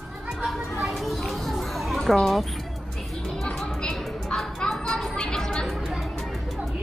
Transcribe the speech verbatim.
Golf.